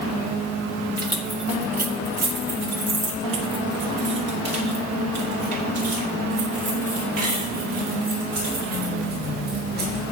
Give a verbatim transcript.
(no speech)